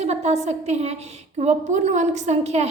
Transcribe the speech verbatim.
बता सकते हैं कि वह पूर्ण अंक संख्या